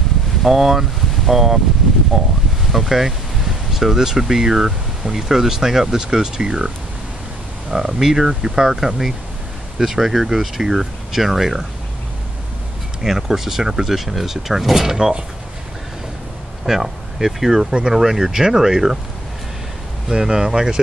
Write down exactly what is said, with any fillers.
on, off, on. Okay, so this would be your, when you throw this thing up, this goes to your uh, meter, your power company. This right here goes to your generator. And of course the center position is it turns the whole thing off. Now, if you're, we're going to run your generator, then uh, like I said,